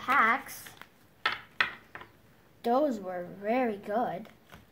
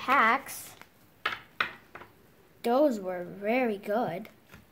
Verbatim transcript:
packs. Those were very good.